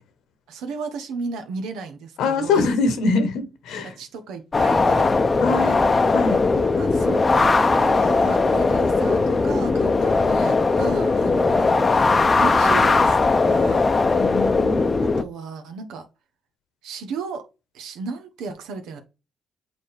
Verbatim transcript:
それは私見な、見れないんですけああ、そうなど、んですね。血とかいっぱい出てくるので、まあ、そういうテレビさんとか監督がやったあのミュージカルですとか、あとはなんか資料しなんて訳されてる